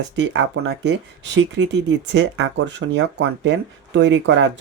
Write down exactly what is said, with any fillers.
আপনাকে স্বীকৃতি দিচ্ছে আকর্ষণীয় কন্টেন্ট তৈরি করার জন্য।